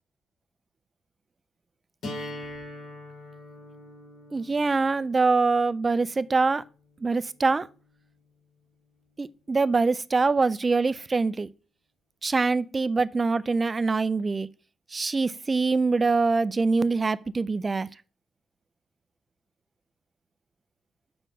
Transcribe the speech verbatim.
Yeah, the barista barista the barista was really friendly, chanty but not in an annoying way. She seemed uh, genuinely happy to be there.